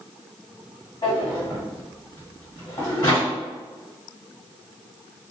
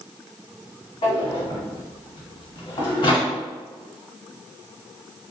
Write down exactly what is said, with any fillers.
(no speech)